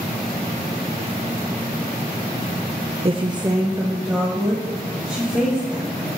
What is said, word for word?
If he sang from the dogwood, she faced him.